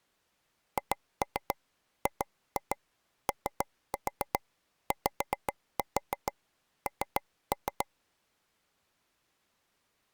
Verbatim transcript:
(no speech)